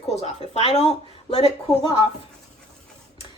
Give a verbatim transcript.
cools off. If I don't let it cool off,